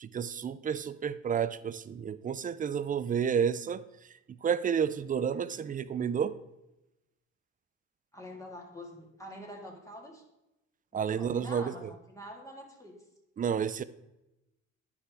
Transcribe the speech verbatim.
Fica super, super prático, assim. Eu com certeza vou ver essa. E qual é aquele outro dorama que você me recomendou? Além das Nove, Além das Nove Caudas? Além Não, das Nove Caudas. Vinagre. Vinagre na Netflix. Não, esse.